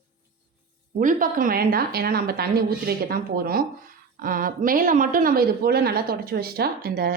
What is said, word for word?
உள்பக்கம் வேண்டாம், ஏன்னா நம்ம தண்ணி ஊற்றி வைக்க தான் போகிறோம். மேலே மட்டும் நம்ம இது போல் நல்லா தொடச்சி வச்சிட்டா இந்த